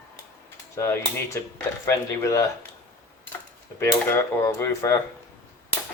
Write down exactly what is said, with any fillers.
So you need to get friendly with a, a builder or a roofer